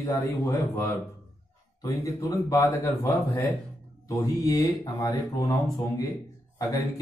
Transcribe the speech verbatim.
जा रही है वो है वर्ब। तो इनके तुरंत बाद अगर वर्ब है तो ही ये हमारे प्रोनाउंस होंगे। अगर इनके